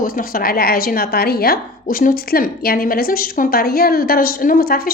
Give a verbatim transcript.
واش نحصل على عجينه طريه وشنو تتلم، يعني ما لازمش تكون طريه لدرجه انه ما تعرفيش